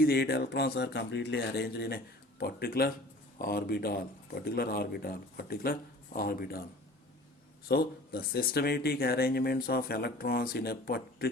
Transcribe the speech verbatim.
These eight electrons are completely arranged in a particular orbital, particular orbital, particular orbital. So the systematic arrangements of electrons in a particular